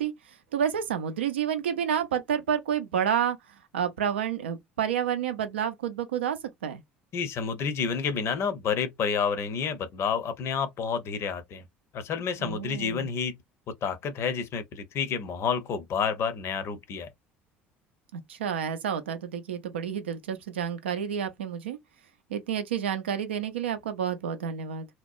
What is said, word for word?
सकती। तो वैसे समुद्री जीवन के बिना पत्थर पर कोई बड़ा अ, प्रवण अ, पर्यावरणीय बदलाव खुद ब खुद आ सकता है? जी, समुद्री जीवन के बिना ना बड़े पर्यावरणीय बदलाव अपने आप बहुत धीरे आते हैं। असल में समुद्री ओह! जीवन ही वो ताकत है जिसमें पृथ्वी के माहौल को बार-बार नया रूप दिया है। अच्छा, ऐसा होता है। तो देखिए, ये तो बड़ी ही दिलचस्प जानकारी दी आपने मुझे। इतनी अच्छी जानकारी देने के लिए आपका बहुत-बहुत धन्यवाद।